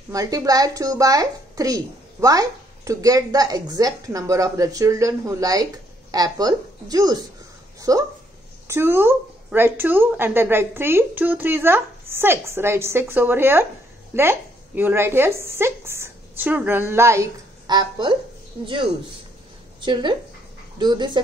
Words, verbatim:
Multiply two by three. Why? To get the exact number of the children who like apple juice. So two, write two and then write three. two threes are six. Write six over here. Then you will write here six children like apple juice. Children, do this